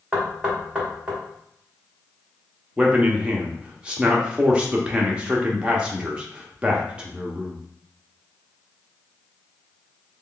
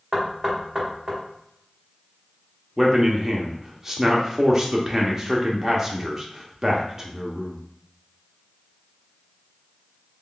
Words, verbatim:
Weapon in hand, Snout forced the panic-stricken passengers back to their room.